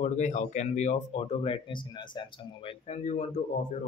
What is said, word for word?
what guys, how can we off auto brightness in a Samsung mobile? When you want to off your